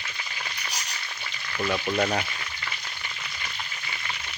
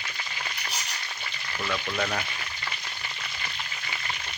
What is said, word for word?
Pula-pula na.